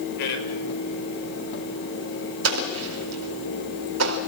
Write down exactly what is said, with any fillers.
Hit it.